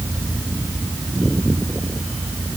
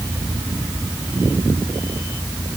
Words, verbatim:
(no speech)